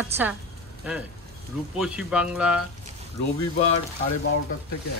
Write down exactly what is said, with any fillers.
আচ্ছা হ্যাঁ, রূপসী বাংলা রবিবার সাড়ে বারোটার থেকে